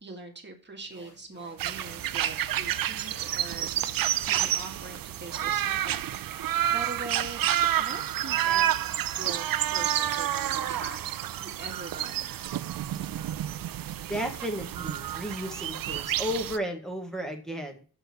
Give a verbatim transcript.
You learn to appreciate small wins like repeats or even offering to face your struggle. By the way, most people feel close to you ever got. Definitely reusing things over and over again